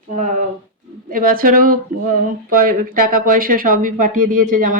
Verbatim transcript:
আ এবছরও ও পয় টাকা পয়সা সবই পাঠিয়ে দিয়েছে জামাই